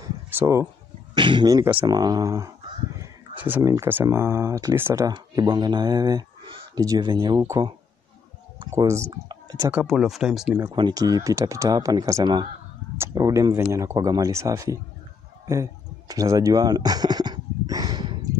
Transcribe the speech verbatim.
So mimi nikasema sasa mimi nikasema at least hata nibonge na wewe nijue venye huko, cause it's a couple of times nimekuwa nikipita pita hapa nikasema udem venye anakuaga mali safi, eh tunaweza juana.